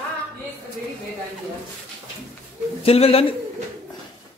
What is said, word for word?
Children,